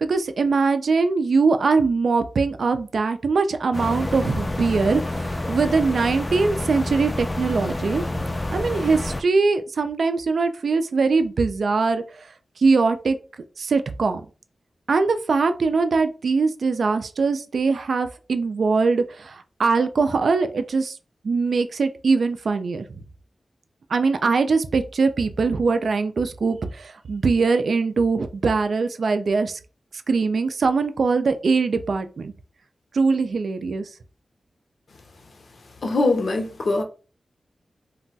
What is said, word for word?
Because imagine you are mopping up that much amount of beer with the nineteenth century technology. I mean, history sometimes, you know, it feels very bizarre, chaotic sitcom. And the fact, you know, that these disasters they have involved alcohol, it just makes it even funnier. I mean, I just picture people who are trying to scoop beer into barrels while they are s- screaming. Someone call the ale department. Truly hilarious. Oh my god.